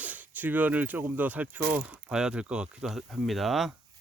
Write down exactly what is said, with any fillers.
주변을 조금 더 살펴봐야 될 것 같기도 합니다.